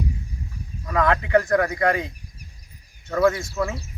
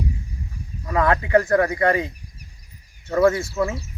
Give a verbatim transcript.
మన హార్టికల్చర్ అధికారి చొరవ తీసుకొని